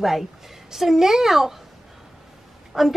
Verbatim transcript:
way. So now I'm